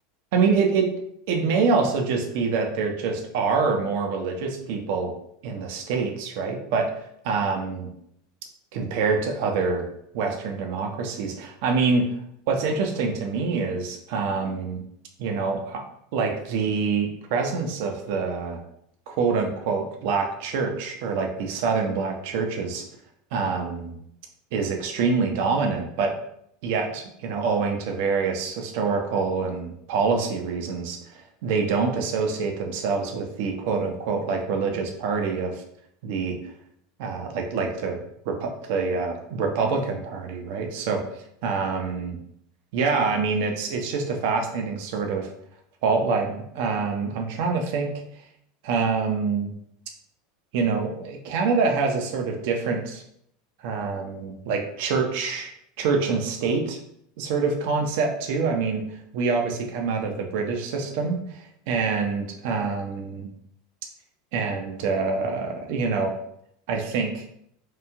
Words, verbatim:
I mean, it it it may also just be that there just are more religious people in the States, right? But, um, compared to other Western democracies, I mean, what's interesting to me is, um, you know, uh, like the presence of the quote unquote black church or like the Southern black churches, um, is extremely dominant, but yet, you know, owing to various historical and policy reasons, they don't associate themselves with the quote unquote like religious party of the uh, like like the Repu- the uh, Republican Party, right? So um, yeah, I mean it's it's just a fascinating sort of fault line. Um, I'm trying to think. Um, you know, Canada has a sort of different um, like church, church and state sort of concept too. I mean, we obviously come out of the British system, and um, and uh, you know, I think.